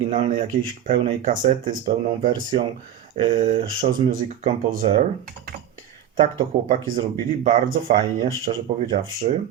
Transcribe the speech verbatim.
finalnej jakiejś pełnej kasety z pełną wersją y, Shows Music Composer. Tak to chłopaki zrobili, bardzo fajnie, szczerze powiedziawszy.